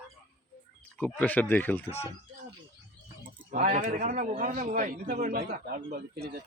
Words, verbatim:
খুব প্রেশার দিয়ে খেলতেছে।